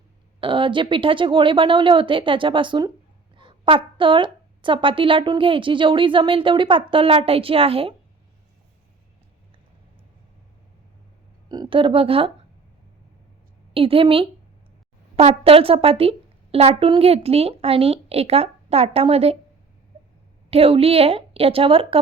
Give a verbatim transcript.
जे पिठाचे गोळे बनवले होते त्याच्यापासून पातळ चपाती लाटून घ्यायची, जेवढी जमेल तेवढी पातळ लाटायची आहे। तर बघा इथे मी पातळ चपाती लाटून घेतली आणि एका ताटामध्ये ठेवली आहे। याच्यावर